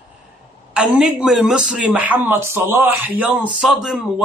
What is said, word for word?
النجم المصري محمد صلاح ينصدم